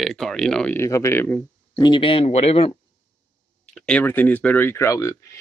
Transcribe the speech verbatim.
a car. You know, you have a minivan, whatever. Everything is very crowded.